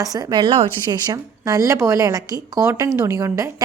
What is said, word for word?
glass വെള്ളം ഒഴിച്ച ശേഷം നല്ലപോലെ ഇളക്കി കോട്ടൺ തുണി കൊണ്ട്